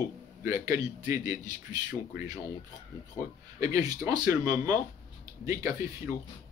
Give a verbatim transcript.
de la qualité des discussions que les gens ont entre, entre eux, eh bien justement c'est le moment des cafés philo.